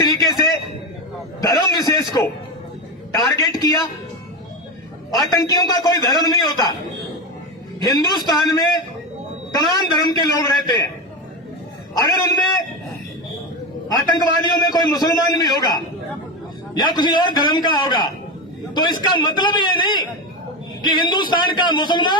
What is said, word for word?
तरीके से धर्म विशेष को टारगेट किया। आतंकियों का कोई धर्म नहीं होता। हिंदुस्तान में तमाम धर्म के लोग रहते हैं। अगर उनमें आतंकवादियों में कोई मुसलमान भी होगा या किसी और धर्म का होगा तो इसका मतलब ये नहीं कि हिंदुस्तान का मुसलमान